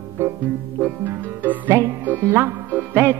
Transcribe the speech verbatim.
C'est la fête